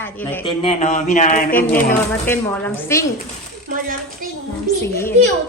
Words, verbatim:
ไปเต้นแน่นอนพี่นายไม่เต้นแน่นอนมาเต้นหมอลำซิ่งหมอลำซิ่งสี